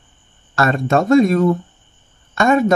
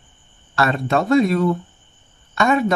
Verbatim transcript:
R W R